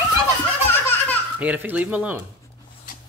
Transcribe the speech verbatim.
Hey, Effie, leave him alone.